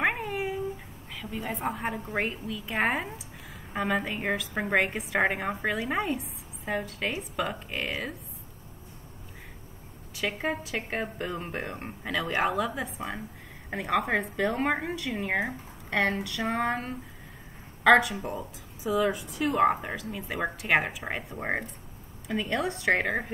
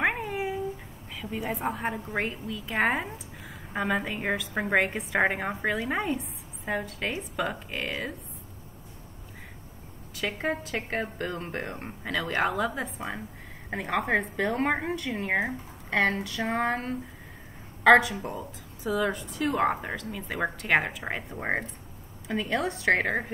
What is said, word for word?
Morning! I hope you guys all had a great weekend. Um, I think your spring break is starting off really nice. So today's book is Chicka Chicka Boom Boom. I know we all love this one. And the author is Bill Martin Junior and John Archambault. So there's two authors. It means they work together to write the words. And the illustrator,